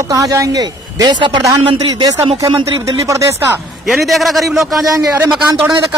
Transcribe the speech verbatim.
कहाँ जाएंगे? देश का प्रधानमंत्री, देश का मुख्यमंत्री, दिल्ली प्रदेश का, ये नहीं देख रहा गरीब लोग कहाँ जाएंगे? अरे मकान तोड़ने